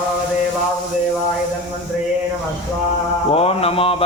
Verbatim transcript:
वासुदेवाय धन्वंतरये नमः स्वाहा। ओम नमो